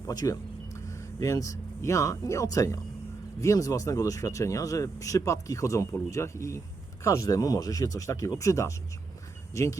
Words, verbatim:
Płaciłem. Więc ja nie oceniam. Wiem z własnego doświadczenia, że przypadki chodzą po ludziach i każdemu może się coś takiego przydarzyć. Dzięki